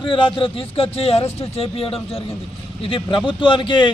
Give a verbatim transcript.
రాత్రి తీసుకొచ్చి అరెస్టు చేపియడం జరిగింది. ఇది ప్రభుత్వానికి